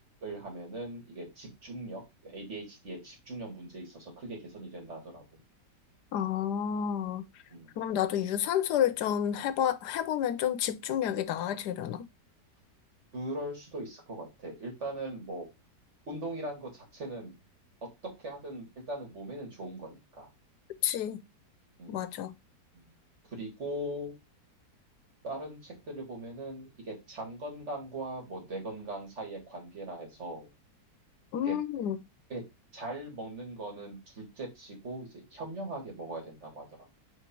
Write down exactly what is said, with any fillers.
하면은 이게 집중력, 에이디에이치디의 집중력 문제에 있어서 크게 개선이 된다 하더라고. 아, 음. 그럼 나도 유산소를 좀 해봐, 해보면 좀 집중력이 나아지려나? 그럴 수도 있을 것 같아. 일단은 뭐 운동이란 것 자체는 어떻게 하든 일단은 몸에는 좋은 거니까. 그치, 음. 맞아. 그리고 다른 책들을 보면은 이게 장 건강과 뭐 뇌 건강 사이의 관계라 해서 이게 음, 잘 먹는 거는 둘째 치고 이제 현명하게 먹어야 된다고 하더라고.